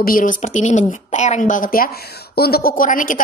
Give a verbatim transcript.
biru seperti ini, mentereng banget ya. Untuk ukurannya kita